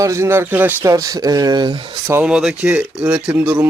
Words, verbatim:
Haricinde arkadaşlar e, salmadaki üretim durumu